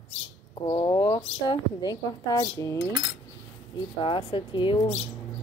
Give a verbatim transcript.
Corta bem cortadinho e passa aqui o